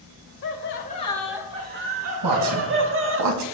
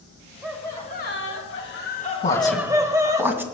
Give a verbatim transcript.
Pode, pode.